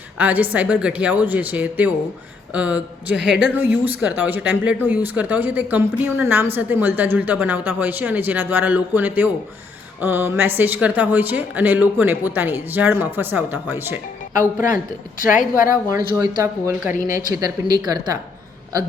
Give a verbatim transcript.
આ જે સાયબર ગઠિયાઓ જે છે તેઓ જે હેડરનો યુઝ કરતા હોય છે, ટેમ્પલેટનો યુઝ કરતા હોય છે, તે કંપનીઓના નામ સાથે મળતા જુલતા બનાવતા હોય છે અને જેના દ્વારા લોકોને તેઓ મેસેજ કરતા હોય છે અને લોકોને પોતાની જાળમાં ફસાવતા હોય છે. આ ઉપરાંત ટ્રાય દ્વારા વણજોઈતા કોલ કરીને છેતરપિંડી કરતા